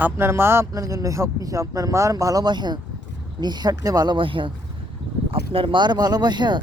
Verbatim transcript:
আপনার মা আপনার জন্য সব কিছু। আপনার মার ভালোবাসা নিঃস্বার্থে ভালোবাসা, আপনার মার ভালোবাসা